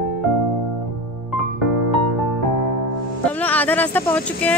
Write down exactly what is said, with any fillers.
तो हम लोग आधा रास्ता पहुंच चुके हैं।